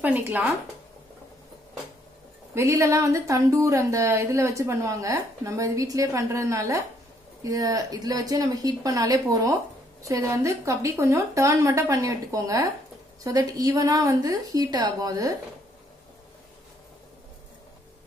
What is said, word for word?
பண்ணிக்கலாம். வெளியில எல்லாம் வந்து தண்டூர் அந்த இதுல வச்சு பண்ணுவாங்க. நம்ம வீட்லயே பண்றதுனால இது இதுல வச்சு நம்ம ஹீட் பண்ணாலே போறோம். சோ இதை வந்து அப்படி கொஞ்சம் டர்ன் மட்டும் பண்ணி விட்டுக்கோங்க. சோ தட் ஈவனா வந்து ஹீட் ஆகும் அது.